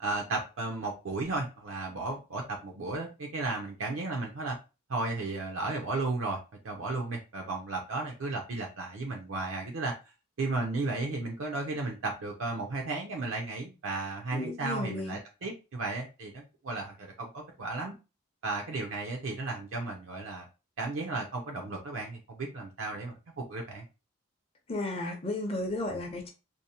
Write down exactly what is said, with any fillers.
ờ, tập, ờ, một buổi thôi, hoặc là bỏ bỏ tập một buổi á, cái cái là mình cảm giác là mình nói là thôi thì, ờ, lỡ thì bỏ luôn rồi, thôi cho bỏ luôn đi, và vòng lặp đó thì cứ lặp đi lặp lại với mình hoài à. Tức là khi mà như vậy thì mình có đôi khi là mình tập được, ờ, một hai tháng cái mình lại nghỉ, và hai tháng Ừm, sau thì mình rồi. lại tập tiếp, như vậy á thì nó cũng, gọi là, thật sự là không có kết quả lắm. Và cái điều này á thì nó làm cho mình, gọi là, cảm giác là không có động lực đó bạn, thì không biết làm sao để mà khắc phục được đây bạn? À, với với cái, gọi là, cái ch